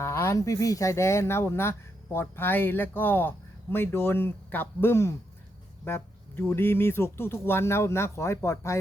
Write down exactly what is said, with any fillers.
ฐานพี่ๆชายแดนนะผมนะปลอดภัยและก็ไม่โดนกัดบึ้มแบบอยู่ดีมีสุขทุกๆวันนะผมนะขอให้ปลอดภัย